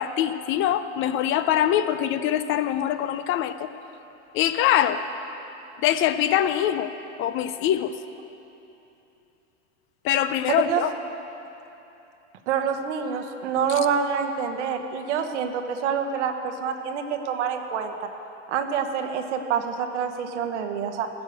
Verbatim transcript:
a ti, sino mejoría para mí porque yo quiero estar mejor económicamente. Y claro, de chepita a mi hijo o mis hijos. Pero primero yo. Pero los niños no lo van a entender y yo siento que eso es algo que las personas tienen que tomar en cuenta antes de hacer ese paso, esa transición de vida. O sea,